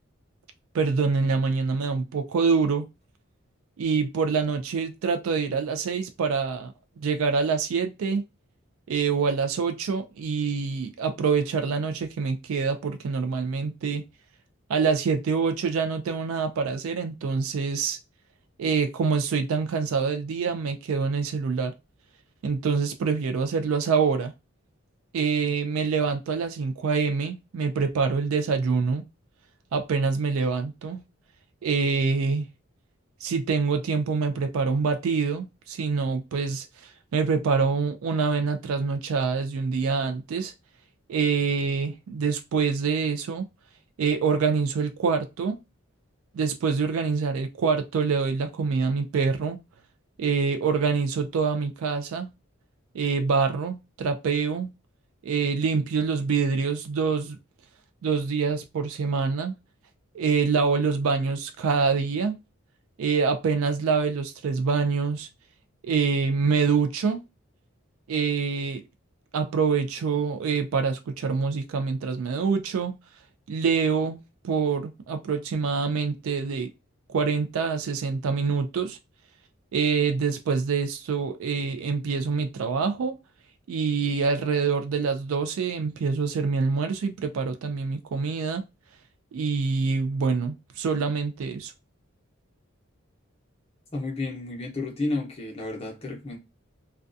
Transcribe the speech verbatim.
Perdón, en la mañana me da un poco duro y por la noche trato de ir a las seis para llegar a las siete eh, o a las ocho y aprovechar la noche que me queda porque normalmente a las siete u ocho ya no tengo nada para hacer, entonces eh, como estoy tan cansado del día me quedo en el celular, entonces prefiero hacerlo a esa hora. Eh, me levanto a las cinco a m, me preparo el desayuno apenas me levanto. Eh, si tengo tiempo me preparo un batido, si no, pues me preparo un- una avena trasnochada desde un día antes. Eh, después de eso, eh, organizo el cuarto. Después de organizar el cuarto, le doy la comida a mi perro. Eh, organizo toda mi casa, eh, barro, trapeo, eh, limpio los vidrios dos, dos días por semana, eh, lavo los baños cada día, eh, apenas lave los tres baños, eh, me ducho, eh, aprovecho eh, para escuchar música mientras me ducho, leo por aproximadamente de cuarenta a sesenta minutos. Eh, después de esto eh, empiezo mi trabajo y alrededor de las doce empiezo a hacer mi almuerzo y preparo también mi comida y bueno, solamente eso. Está muy bien, muy bien tu rutina, aunque la verdad te recomiendo.